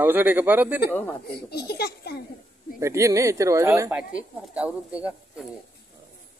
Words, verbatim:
අවසර එකපාරක් දෙන්න. ඔව් මත් ඒක. පැටියෙන්නේ එච්චර වයස නැහැ. පැටියෙක් කවුරුත් දෙකක් දෙන්නේ.